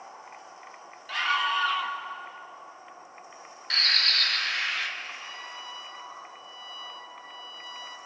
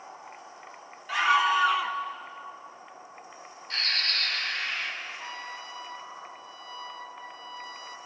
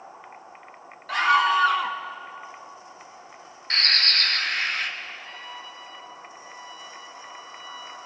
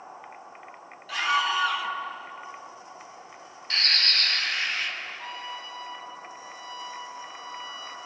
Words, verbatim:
(no speech)